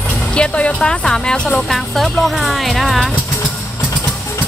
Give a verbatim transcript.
เกียร์โตโยต้า สามแอล สโลกลางเซิร์ฟโลไฮนะคะ